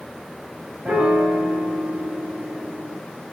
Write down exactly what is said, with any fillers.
(no speech)